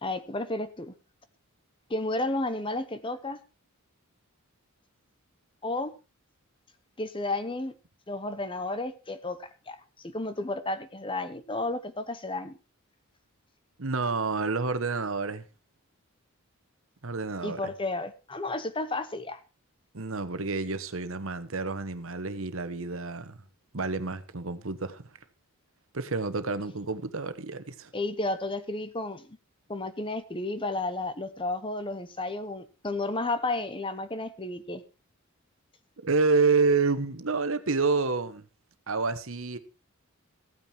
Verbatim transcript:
A ver, ¿qué prefieres tú? ¿Que mueran los animales que tocas o que se dañen los ordenadores que tocas? Ya, así como tu portátil que se dañe, todo lo que tocas se daña. No, los ordenadores. Los ¿Y por ordenadores. qué? A ver, no, no, eso está fácil ya. No, porque yo soy un amante de los animales y la vida vale más que un computador. Prefiero no tocar nunca un computador y ya listo. Y te va a tocar escribir con, con máquina de escribir para la- la- los trabajos de los ensayos, con, con normas A P A en, en la máquina de escribir, ¿qué? Eh, no, le pido algo así